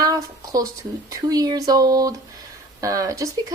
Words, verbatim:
half, close to two years old, uh, just because